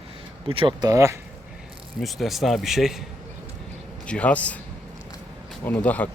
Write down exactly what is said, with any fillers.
Bu çok daha müstesna bir şey. Cihaz. Onu da hak